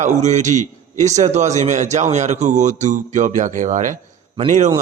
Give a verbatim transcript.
ဦးတွေအထိအေးဆက်သွားစေမဲ့အကြောင်းအရာတစ်ခုကိုသူပြောပြခဲ့ပါတယ်မနေ့တုန်း